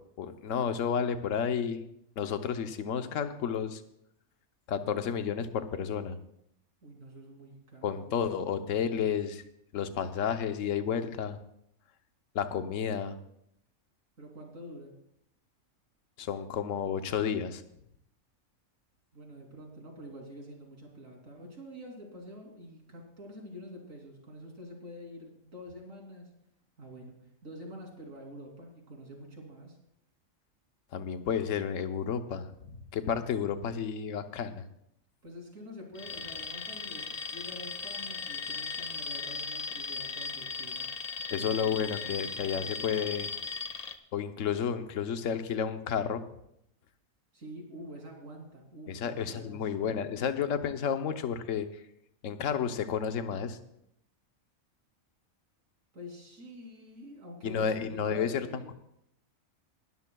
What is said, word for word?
Uy, no, eso vale por ahí. Nosotros hicimos cálculos, catorce millones por persona, Uy, no, eso es muy con caro. todo, hoteles, los pasajes, ida y vuelta, la comida, ¿Pero cuánto dura? son como ocho días. Bueno, de pronto, no, pero igual sigue siendo mucha plata. Ocho días de paseo y catorce millones de pesos. Con eso usted se puede ir dos semanas. Ah, bueno, dos semanas, pero a Europa y conoce mucho más. También puede ser Europa. ¿Qué parte de Europa así bacana? Pues es que uno se puede, o sea, lo más fácil es llegar a España y usted en España agarra un metro y se va para donde quiera. Eso es lo bueno, que, que allá se puede, o incluso, incluso usted alquila un carro. Sí, uh, esa aguanta, uh, Esa, esa esa es muy sí. buena. Esa yo la he pensado mucho porque en carro usted conoce más Pues sí, aunque y no, de- y no debe ser tan, depende.